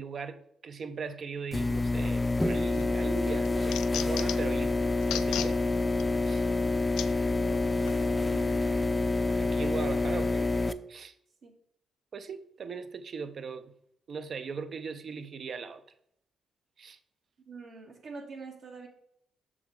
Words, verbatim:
lugar que siempre has querido ir, no sé, por ahí, no sé, pero ir, no sé, aquí en Guadalajara, ¿o qué? Sí. Pues sí, también está chido, pero no sé, yo creo que yo sí elegiría la otra. Mm, es que no tienes todavía